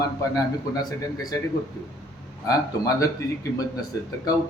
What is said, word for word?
मानपाने आम्ही कोणासाठी आणि कशासाठी करतो? हां, तुम्हाला जर तिची किंमत नसेल तर का